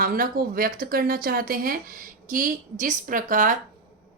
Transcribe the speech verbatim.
भावना को व्यक्त करना चाहते हैं कि जिस प्रकार